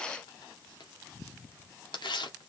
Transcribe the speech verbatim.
(no speech)